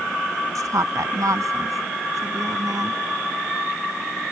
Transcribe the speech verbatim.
"Stop that nonsense," said the old man.